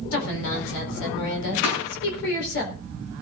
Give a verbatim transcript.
Stuff and nonsense, said Miranda. Speak for yourself.